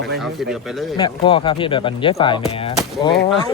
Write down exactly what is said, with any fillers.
เอาทีเดียวไปเลยแม่พ่อครับพี่แบบอันย้ายฝ่ายแม่โอ้